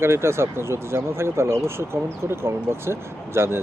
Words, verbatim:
rate আছে আপনার যদি জানা থাকে তাহলে অবশ্যই কমেন্ট করে কমেন্ট বক্সে জানিয়ে